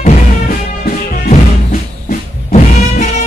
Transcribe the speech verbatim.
(no speech)